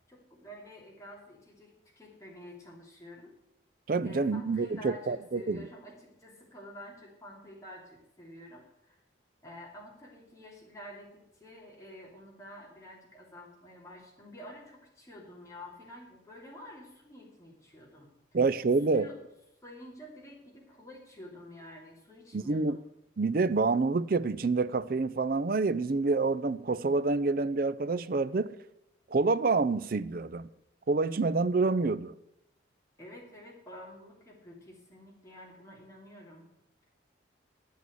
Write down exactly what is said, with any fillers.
Çok böyle gazlı içecek tüketmemeye çalışıyorum. Tabii E, canım. Böyle Fanta'yı daha çok çok tatlı değil. seviyorum. Açıkçası koladan çok Fanta'yı daha çok seviyorum. E, ama tabii ki yaş ilerledikçe e, onu da birazcık azaltmaya başladım. Bir ara çok içiyordum ya filan. Böyle var ya su niyetini içiyordum. Ya şöyle Suyu sayınca direkt gidip kola içiyordum yani. Su bizim içmiyordum. bir de bağımlılık yapıyor. İçinde kafein falan var ya, bizim bir oradan Kosova'dan gelen bir arkadaş vardı. Kola bağımlısıydı adam. Kola içmeden duramıyordu. Evet evet bağımlılık yapıyor kesinlikle yani buna inanıyorum.